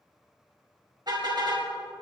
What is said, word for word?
(no speech)